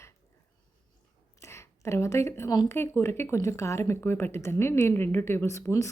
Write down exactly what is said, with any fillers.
తర్వాత వంకాయ కూరకి కొంచెం కారం ఎక్కువే పట్టిద్దండి. నేను రెండు టేబుల్ స్పూన్స్